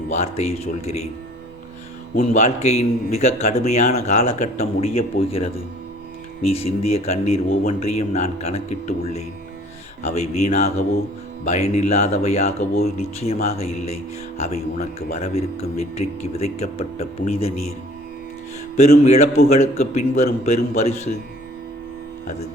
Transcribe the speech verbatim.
வார்த்தையை சொல்கிறேன். உன் வாழ்க்கையின் மிக கடுமையான காலகட்டம் முடியப் போகிறது. நீ சிந்திய கண்ணீர் ஒவ்வொன்றையும் நான் கணக்கிட்டு உள்ளேன். அவை வீணாகவோ பயனில்லாதவையாகவோ நிச்சயமாக இல்லை. அவை உனக்கு வரவிருக்கும் வெற்றிக்கு விதைக்கப்பட்ட புனித நீர். பெரும் இழப்புகளுக்கு பின்வரும் பெரும் பரிசு அது.